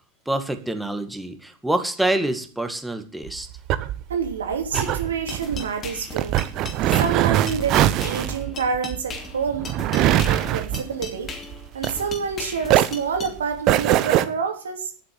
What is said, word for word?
Perfect analogy. Work style is personal taste. And life situation matters too. Someone with aging parents at home might need flexibility, and someone shares a small apartment with their office.